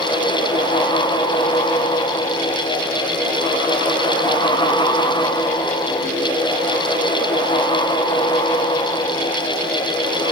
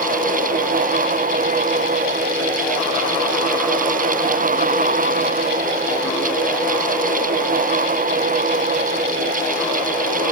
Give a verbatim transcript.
(no speech)